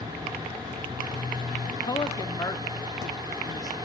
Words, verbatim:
Poets would mark